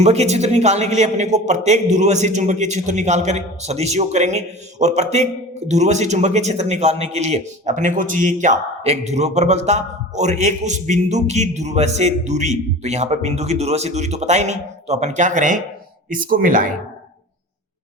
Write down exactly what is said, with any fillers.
चुंबकीय क्षेत्र निकालने के लिए अपने को प्रत्येक ध्रुव से चुंबकीय क्षेत्र निकालकर सदिश योग करेंगे और प्रत्येक ध्रुव से चुंबकीय क्षेत्र निकालने के लिए अपने को चाहिए क्या, एक ध्रुव प्रबलता और एक उस बिंदु की ध्रुव से दूरी। तो यहाँ पर बिंदु की ध्रुव से दूरी तो पता ही नहीं, तो अपन क्या करें, इसको मिलाएं।